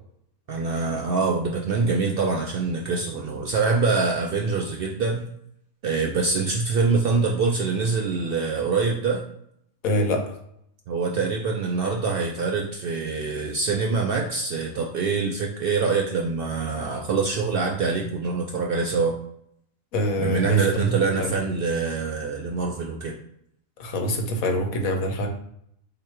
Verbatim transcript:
انا اه ده باتمان جميل طبعا عشان كريستوفر نولان، بس انا بحب افنجرز جدا. آه، بس انت شفت فيلم ثاندر بولز اللي نزل آه، قريب ده؟ آه لا. هو تقريبا النهارده هيتعرض في سينما ماكس. آه، طب ايه الفك ايه رأيك لما اخلص شغل اعدي عليك ونروح نتفرج عليه سوا؟ بما آه ان احنا ماشي، الاتنين طلعنا اتفقنا. فان ل- لمارفل وكده. خلاص اتفقنا، ممكن نعمل حاجة.